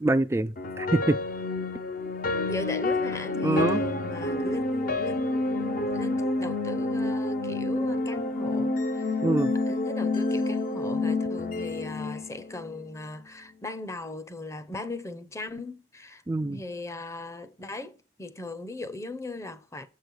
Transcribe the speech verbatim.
Bao nhiêu tiền? Dự định đó hả? Thì Ờ. Linh Linh Linh thích đầu tư ờ, kiểu căn hộ. Ờ, Ừ. Linh thích đầu tư kiểu căn hộ và thường thì ờ, sẽ cần ờ, ban đầu thường là ba mươi phần trăm Ừ. thì ờ, đấy thì thường ví dụ giống như là khoảng